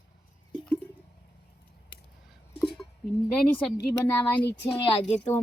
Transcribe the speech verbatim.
ભીંડાની સબ્જી બનાવવાની છે આજે તો